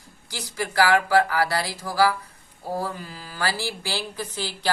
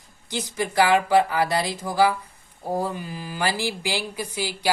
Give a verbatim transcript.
किस प्रकार पर आधारित होगा और मनी बैंक से क्या